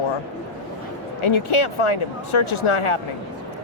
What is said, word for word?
And you can't find him. Search is not happening.